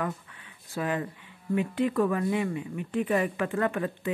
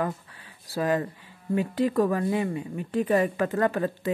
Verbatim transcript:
Of soil. मिट्टी को बनने में मिट्टी का एक पतला परत